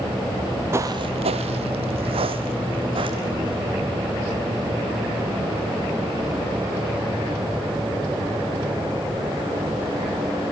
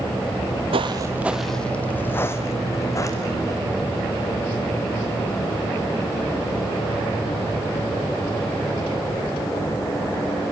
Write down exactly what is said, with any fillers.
(no speech)